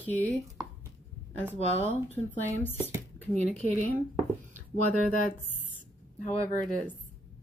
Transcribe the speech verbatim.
key as well, twin flames, communicating, whether that's however it is.